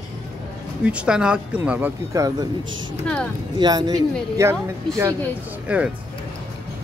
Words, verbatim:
Üç tane hakkın var. Bak yukarıda üç. Ha, yani gelme, bir gelme, şey gelecek. Evet.